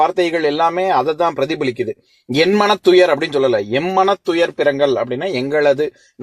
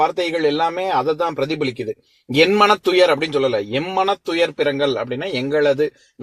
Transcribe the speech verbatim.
வார்த்தைகள் எல்லாமே அதை தான் பிரதிபலிக்குது. என் மனத்துயர் அப்படின்னு சொல்லல, எம் மனத்துயர் பிறங்கள் அப்படின்னா எங்களது